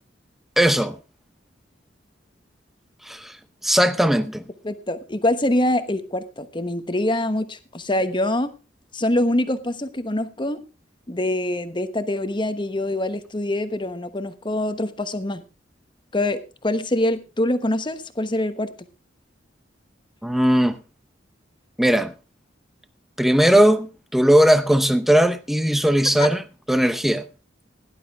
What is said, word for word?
Eso, exactamente. Perfecto. ¿Y cuál sería el cuarto? Que me intriga mucho. O sea, yo son los únicos pasos que conozco de, de esta teoría que yo igual estudié, pero no conozco otros pasos más. ¿Cuál cuál sería el, tú los conoces? ¿Cuál sería el cuarto? Mm, mira, primero tú logras concentrar y visualizar tu energía.